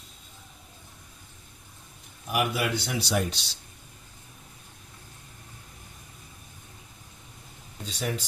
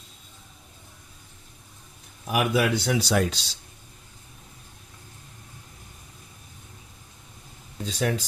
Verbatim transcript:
are the adjacent sides. Adjacent